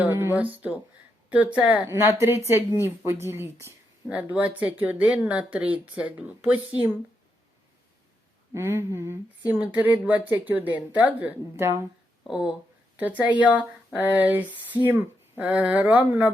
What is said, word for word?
двадцять. То це на тридцять днів поділіть. На двадцять один, на тридцять. По сім. Угу. сім і три, двадцять один, так же? Да. О, то це я е, сім грам на